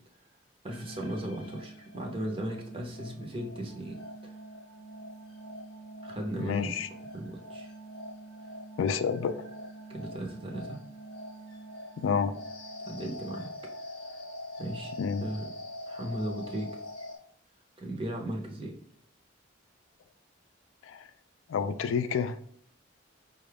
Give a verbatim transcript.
ألف وتسعمية وسبعتاشر بعد ما الزمالك اتأسس بست سنين خدنا منه ماشي. الماتش. اسأل بقى. كده تلاتة تلاتة. اه عدلت معاك. ماشي. مم. آه، محمد أبو تريكة كان بيلعب مركز ايه؟ أبو تريكة